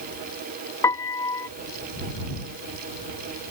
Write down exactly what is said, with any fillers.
(no speech)